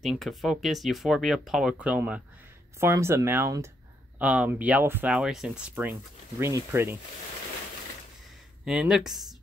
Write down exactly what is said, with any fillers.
Thinker Focus, Euphorbia polychroma. Forms a mound, um, yellow flowers in spring. Really pretty. And it looks